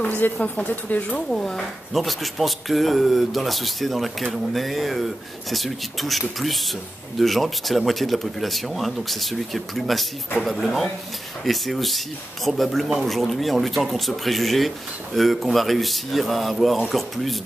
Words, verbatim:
Vous y êtes confronté tous les jours ou euh... Non, parce que je pense que euh, dans la société dans laquelle on est, euh, c'est celui qui touche le plus de gens, puisque c'est la moitié de la population, hein, donc c'est celui qui est le plus massif probablement. Et c'est aussi probablement aujourd'hui, en luttant contre ce préjugé, euh, qu'on va réussir à avoir encore plus